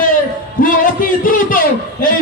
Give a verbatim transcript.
অতি দ্রুত এই